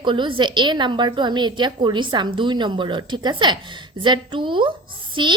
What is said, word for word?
কলো যে এই নাম্বাৰটো আমি এতিয়া কৰি চাম দুই নম্বৰৰ ঠিক আছে যে two six